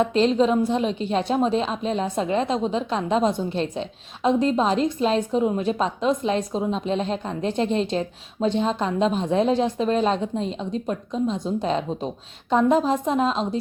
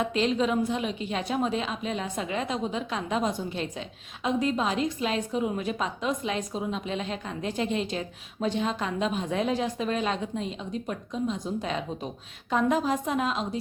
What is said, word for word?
तेल गरम झालं की ह्याच्यामध्ये आपल्याला सगळ्यात अगोदर कांदा भाजून घ्यायचा आहे. अगदी बारीक स्लाइस करून म्हणजे पातळ स्लाइस करून आपल्याला ह्या कांद्याच्या घ्यायच्या आहेत. म्हणजे हा कांदा भाजायला जास्त वेळ लागत नाही, अगदी पटकन भाजून तयार होतो. कांदा भाजताना अगदी